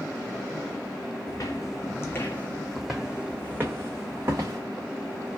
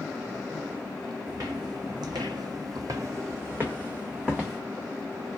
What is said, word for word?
(no speech)